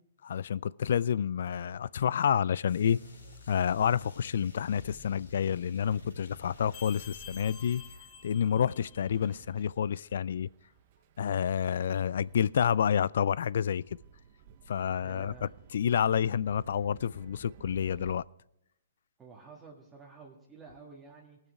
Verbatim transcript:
علشان كنت لازم آه، ادفعها علشان ايه، آه، اعرف اخش الامتحانات السنه الجايه، لان انا ما كنتش دفعتها خالص السنه دي، لاني ما روحتش تقريبا السنه دي خالص يعني ايه. آه، اجلتها بقى يعتبر حاجه زي كده. فكانت يا تقيله عليا ان انا اتعورت في فلوس الكليه دلوقتي. هو حصل بصراحة وتقيلة قوي يعني.